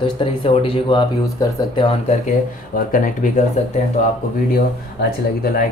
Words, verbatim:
तो इस तरीके से ओटीजी को आप यूज़ कर सकते हैं ऑन करके और कनेक्ट भी कर सकते हैं। तो आपको वीडियो अच्छी लगी तो लाइक